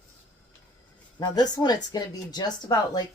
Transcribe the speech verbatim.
Now this one, it's going to be just about like